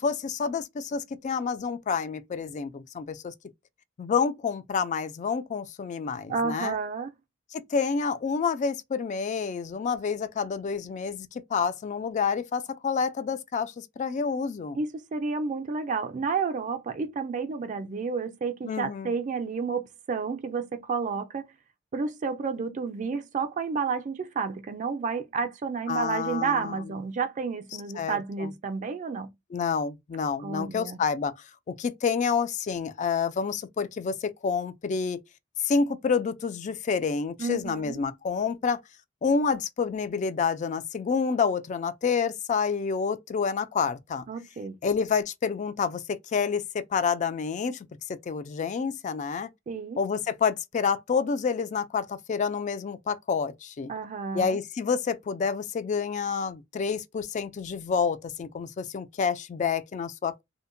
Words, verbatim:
fosse só das pessoas que têm Amazon Prime, por exemplo, que são pessoas que vão comprar mais, vão consumir mais, né, Aham. que tenha uma vez por mês, uma vez a cada dois meses que passa num lugar e faça a coleta das caixas pra reuso. Isso seria muito legal. Na Europa e também no Brasil, eu sei que já Uhum. tem ali uma opção que você coloca para o seu produto vir só com a embalagem de fábrica, não vai adicionar a embalagem da Ah, Amazon. Já tem isso nos Estados certo. Unidos também ou não? Não, não, não que eu Olha. saiba. O que tem é o assim, hã, vamos supor que você compre cinco produtos diferentes na Uhum. mesma compra, um a disponibilidade é na segunda, outro é na terça e outro é na quarta. Ok. Ele vai te perguntar: "Você quer eles separadamente, porque você tem urgência, né, Sim. ou você pode esperar todos eles na quarta-feira no mesmo pacote?". E aí, Aham. se você puder, você ganha três por cento de volta, assim, como se fosse um cashback na sua